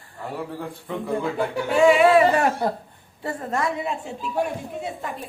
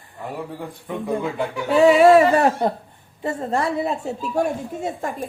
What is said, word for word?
तसं झालं लक्षात ती कोणाची तिथेच टाकले